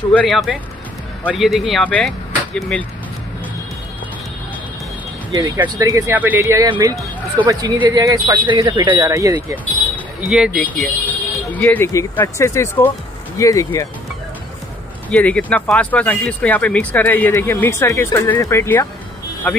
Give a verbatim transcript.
Sugar यहाँ पे, और ये देखिए यहाँ पे है ये मिल्क, ये देखिए अच्छी तरीके से यहाँ पे ले लिया गया मिल्क, उसके ऊपर चीनी दे दिया गया, इसको अच्छी तरीके से फेंटा जा रहा है। ये देखिए ये देखिए ये देखिए कितना अच्छे से इसको, ये देखिए ये देखिए कितना फास्ट फास्ट अंकल इसको यहाँ पे मिक्स कर रहे हैं। ये देखिए मिक्स करके इसको अच्छी तरीके से फेंट लिया। अभी